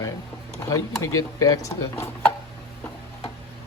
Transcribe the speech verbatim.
All right, how are you gonna get back to the